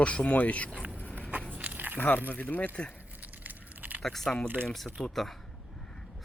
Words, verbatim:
Прошу моєчку гарно відмити. Так само дивимося тут.